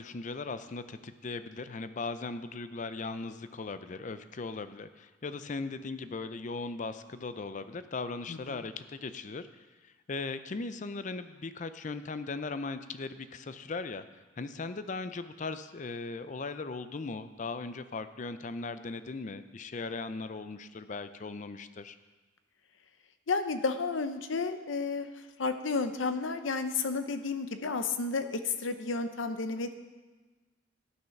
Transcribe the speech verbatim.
düşünceler aslında tetikleyebilir. Hani, bazen bu duygular yalnızlık olabilir, öfke olabilir ya da senin dediğin gibi öyle yoğun baskıda da olabilir. Hı Davranışları hı. harekete geçirir. Eee, kimi insanlar, hani, birkaç yöntem dener ama etkileri bir kısa sürer ya. Hani, sende daha önce bu tarz, eee, olaylar oldu mu? Daha önce farklı yöntemler denedin mi? İşe yarayanlar olmuştur, belki olmamıştır. Yani, daha önce, eee, farklı yöntemler, yani, sana dediğim gibi aslında ekstra bir yöntem denemek